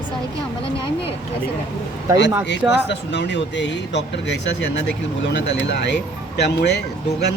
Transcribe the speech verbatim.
की आम्हाला न्याय मिळेल. ताई मागच्या सुनावणी होते ही डॉक्टर गैसास यांना देखील बोलवण्यात आलेलं आहे, त्यामुळे दोघांना